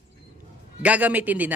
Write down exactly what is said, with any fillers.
gagamitin din